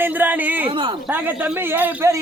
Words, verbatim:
தம்பி ஏழு பேர்